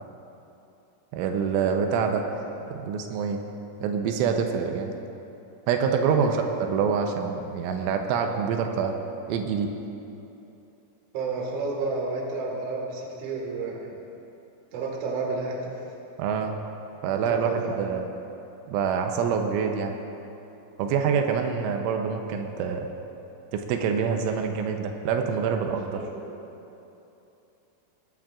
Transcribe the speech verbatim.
البتاع ده اللي اسمه ايه، البي سي هتفرق جامد. هي كانت تجربة مش أكتر، اللي هو عشان يعني لعبتها على الكمبيوتر فايه الجديد. فخلاص بقى بقيت تلعب ألعاب بي سي كتير، آه، تركت ألعاب الهاتف. اه، فلا الواحد بقى حصل له ابجريد يعني. وفي حاجة كمان برضه ممكن ت- تفتكر بيها الزمن الجميل ده، لعبة المدرب الأخضر.